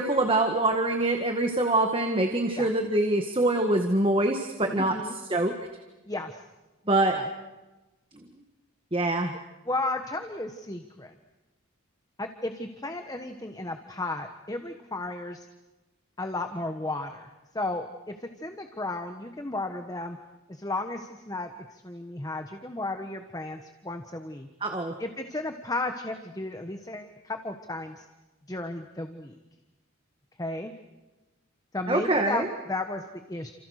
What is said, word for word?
about watering it every so often, making sure yes. that the soil was moist but not Mhm. soaked. Yes. Yes. But yeah. Well, I'll tell you a secret. Uh, If you plant anything in a pot, it requires a lot more water. So if it's in the ground, you can water them as long as it's not extremely hot. You can water your plants once a week. Uh-oh. If it's in a pot, you have to do it at least a couple times during the week. Okay? So maybe that Okay. that was the issue.